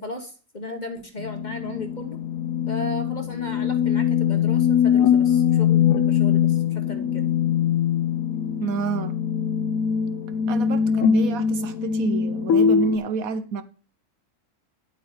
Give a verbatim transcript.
خلاص فلان ده مش هيقعد معايا العمر كله، فخلاص انا علاقتي معاك هتبقى دراسه فدراسه بس، شغل تبقى شغل بس، مش اكتر من كده. اه انا برضو كان ليا واحده صاحبتي قريبه مني قوي قعدت مع